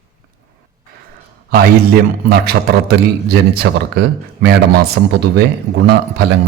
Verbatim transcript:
ആയില്യം നക്ഷത്രത്തിൽ ജനിച്ചവർക്ക് മേടമാസം പൊതുവെ ഗുണഫലങ്ങൾ